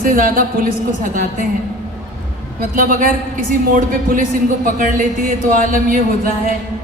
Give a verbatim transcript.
से ज़्यादा पुलिस को सताते हैं। मतलब अगर किसी मोड़ पे पुलिस इनको पकड़ लेती है तो आलम ये होता है